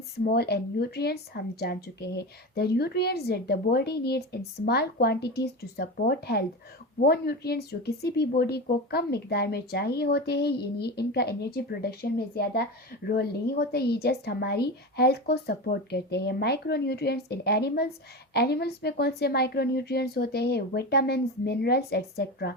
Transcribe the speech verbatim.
small and nutrients हम जान चुके हैं. The nutrients that the body needs in small quantities to support health. वो nutrients जो किसी भी बॉडी को कम मिकदार में चाहिए होते हैं, यानी इनका एनर्जी प्रोडक्शन में ज़्यादा रोल नहीं होता, ये जस्ट हमारी हेल्थ को सपोर्ट करते हैं. माइक्रो न्यूट्रिएंट्स इन एनिमल्स. एनिमल्स में कौन से माइक्रो न्यूट्रिएंट्स होते हैं? Vitamins, minerals etcetera.